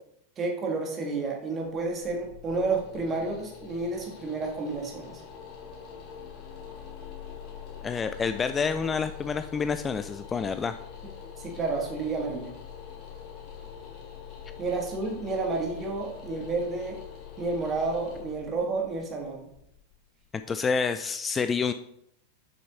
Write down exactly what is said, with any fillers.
¿qué color sería? Y no puede ser uno de los primarios ni de sus primeras combinaciones. Eh, el verde es una de las primeras combinaciones, se supone, ¿verdad? Sí, claro, azul y amarillo. Ni el azul, ni el amarillo, ni el verde, ni el morado, ni el rojo, ni el salmón. Entonces sería un